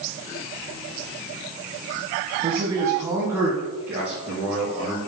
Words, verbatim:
The city has conquered, gasped the royal armed